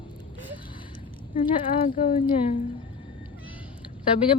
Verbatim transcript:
Naagaw niya. Sabi niya